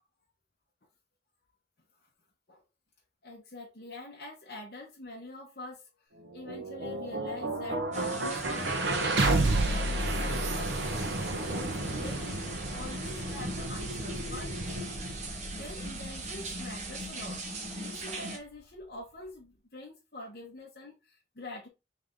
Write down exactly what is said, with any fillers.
Exactly, and as adults, many of us eventually realize that friendship doesn't always have the answers, but their intentions matters a lot. This realization often brings forgiveness and gratitude